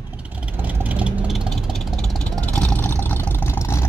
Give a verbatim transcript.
(no speech)